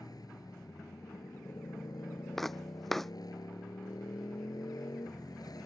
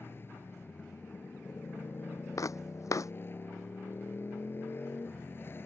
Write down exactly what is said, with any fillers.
(no speech)